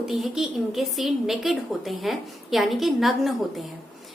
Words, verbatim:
होती है कि इनके सीड नेकेड होते हैं, यानी कि नग्न होते हैं।